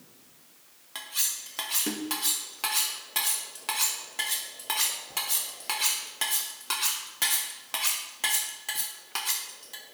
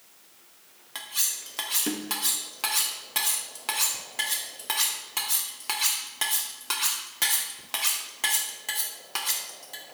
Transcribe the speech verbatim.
(no speech)